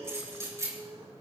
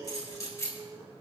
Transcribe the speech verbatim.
(no speech)